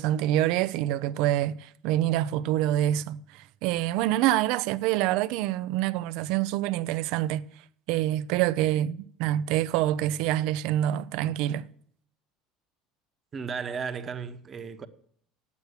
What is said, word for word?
anteriores y lo que puede venir a futuro de eso. Eh, bueno, nada, gracias, Fede, la verdad que una conversación súper interesante. Eh, espero que, nada, te dejo que sigas leyendo tranquilo. Dale, dale, Cami. Eh,